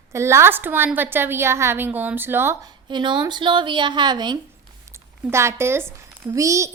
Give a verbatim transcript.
The last one which we are having Ohm's law. In Ohm's law we are having that is V